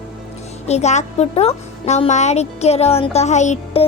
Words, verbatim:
ಈಗ ಹಾಕ್ಬಿಟ್ಟು ನಾವು ಮಾಡಿಕ್ಕಿರೋ ಅಂತಹ ಹಿಟ್ಟು